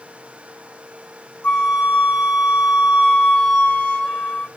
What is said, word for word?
(no speech)